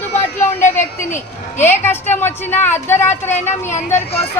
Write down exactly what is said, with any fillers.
అందుబాటులో ఉండే వ్యక్తిని. ఏ కష్టం వచ్చినా అర్ధరాత్రి అయినా మీ అందరి కోసం